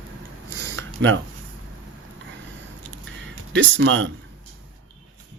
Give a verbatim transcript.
Now, this man